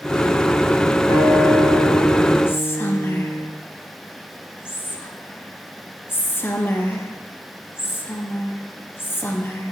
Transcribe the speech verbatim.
Summer. Summer. Summer. Summer.